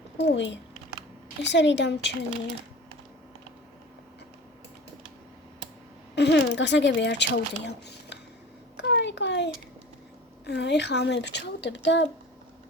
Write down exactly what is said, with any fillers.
Ой, я se nedám černý. Kasage bir çaldı ya. Kay kay. Ay xamil çaldı da